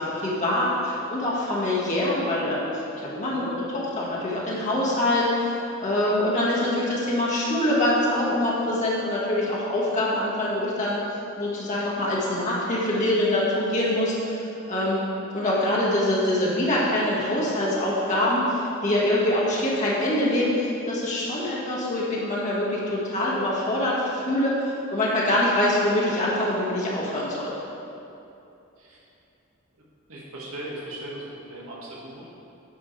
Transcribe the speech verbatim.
privat und auch familiär, weil, ähm, ich habe 'n Mann und 'ne Tochter und natürlich auch den Haushalt. Äh, und dann ist natürlich das Thema Schule bei uns auch immer präsent und natürlich auch Aufgaben anfallen, wo ich dann sozusagen noch mal als Nachhilfelehrerin dazugehen muss. Ähm, und auch grade diese diese wiederkehrenden Haushaltsaufgaben, die ja irgendwie auch schier kein Ende nehmen, das ist schon etwas, wo ich mich manchmal wirklich total überfordert fühle und manchmal gar nicht weiß, womit ich anfangen und womit ich aufhören soll. Ich verstehe ich verstehe das Problem absolut.